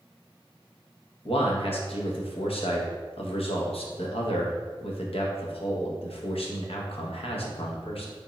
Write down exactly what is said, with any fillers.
One has to do with the foresight of results, the other with the depth of hold the foreseen outcome has upon the person.